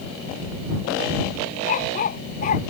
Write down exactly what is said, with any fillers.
(no speech)